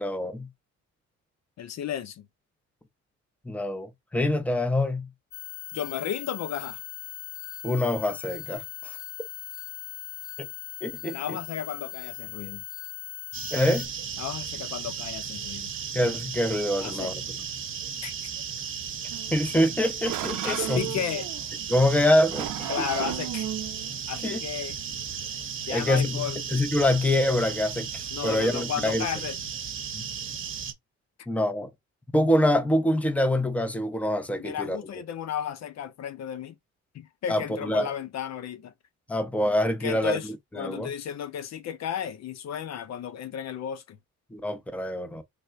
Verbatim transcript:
No, El silencio. no. Ríndete mejor. Yo me rindo porque, ajá, Una hoja seca. la hoja seca cuando cae hace ruido. ¿Eh? La hoja seca cuando cae hace ruido. ¿Qué, qué ruido hace una hoja seca? Así que, ¿Cómo que hace? claro, hace así que ya Es no que hay forma. si, si tú la quiebras, que hace. No, Pero no, ella no, no cuando cae cae. hace. No. Busca, una, busca un chin de agua en tu casa y busca una hoja seca y Mira, tira. justo yo tengo una hoja seca al frente de mí. Que Ah, entró pues, por la la, ventana ahorita. ah, pues agarra y Que tira la estoy, pero te agua. estoy diciendo que sí que cae y suena cuando entra en el bosque. No creo, no.